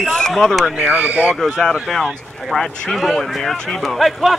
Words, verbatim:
Smother in there, the ball goes out of bounds. Brad Chamberlain there, Chimbo.